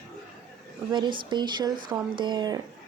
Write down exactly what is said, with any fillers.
very special from their